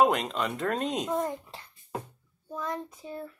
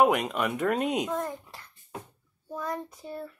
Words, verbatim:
going underneath. One, two,